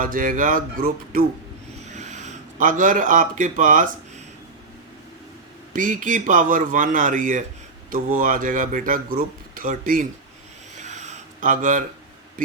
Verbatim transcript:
आ जाएगा group to. अगर आपके पास P की पावर वन आ रही है तो वो आ जाएगा बेटा ग्रुप थर्टीन। अगर